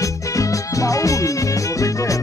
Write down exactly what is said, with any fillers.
Baúl de los recuerdos.